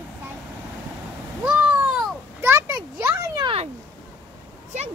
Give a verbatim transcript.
Whoa! That's a giant! Check